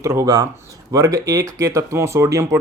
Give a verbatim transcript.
सूत्र होगा वर्ग एक के तत्वों सोडियम